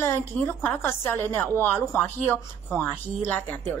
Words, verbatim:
人今日你看到个少年了，哇，你欢喜哦，欢喜啦，定对